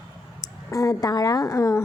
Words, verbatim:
তারা